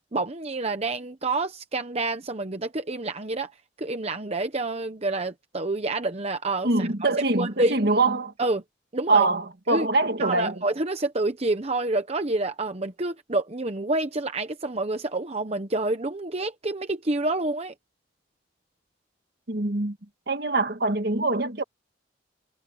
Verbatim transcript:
bỗng nhiên là đang có scandal, xong rồi người ta cứ im lặng vậy đó, cứ im lặng để cho gọi là tự giả định là ờ Ừm, tự sẽ chìm, quên tự đi. chìm, đúng không? Ừ, đúng rồi. Ờ, tôi Cứ cũng ghét cái kiểu cho là đấy. mọi thứ nó sẽ tự chìm thôi, rồi có gì là ờ mình cứ đột nhiên mình quay trở lại cái xong mọi người sẽ ủng hộ mình. Trời ơi, đúng ghét cái mấy cái chiêu đó luôn ấy. Ừm. Ê, nhưng mà cũng có những cái người nhá, kiểu